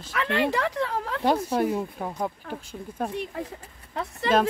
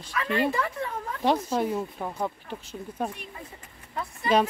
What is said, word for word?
Ah nein, da, da, da, das war Jungfrau, habe ich doch schon gesagt. Das ist